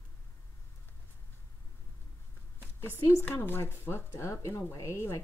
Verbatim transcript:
It seems kind of like fucked up in a way. Like